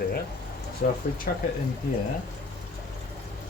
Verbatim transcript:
here. So if we chuck it in here,